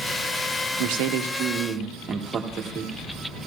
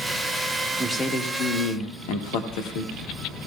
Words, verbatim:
Mercedes drew near and plucked the fruit.